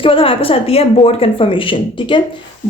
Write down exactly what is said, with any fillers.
उसके बाद हमारे पास आती है बोर्ड कंफर्मेशन, ठीक है।